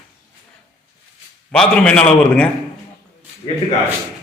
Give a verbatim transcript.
Bathroom என்ன அளவு வருதுங்க? எட்டுக்கு ஆறு.